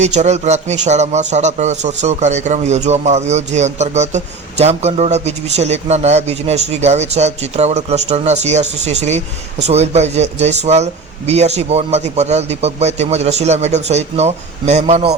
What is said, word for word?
ચરેલ પ્રાથમિક શાળામાં શાળા પ્રવેશોત્સવ કાર્યક્રમ યોજવામાં આવ્યો, જે અંતર્ગત જામકંડોરણા પીજીવીસીએલ એકના નાયબ ઇજનેર શ્રી ગાવિત સાહેબ, ચિત્રાવડ ક્લસ્ટરના સીઆરસીસી શ્રી સોહેલભાઈ જયસ્વાલ, બીઆરસી ભવનમાંથી પટેલ દીપકભાઈ તેમજ રસીલા મેડમ સહિતનો મહેમાનો